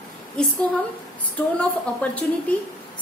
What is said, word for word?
इसको हम stone of opportunity,